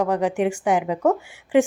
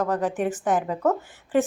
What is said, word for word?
ಅವಾಗ ತಿರುಗಿಸ್ತಾ ಇರಬೇಕು. ಕ್ರಿಸ್